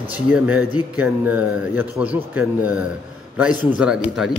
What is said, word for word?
الايام هذه كان يا تخوا جور كان رئيس الوزراء الايطالي